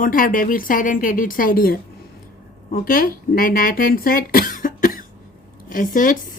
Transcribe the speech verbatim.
don't have debit side and credit side here. Okay, then right hand side assets